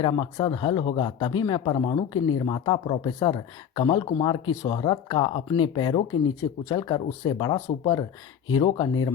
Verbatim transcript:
मेरा मकसद हल होगा, तभी मैं परमाणु के निर्माता प्रोफेसर कमल कुमार की शोहरत का अपने पैरों के नीचे कुचलकर उससे बड़ा सुपर हीरो का निर्माण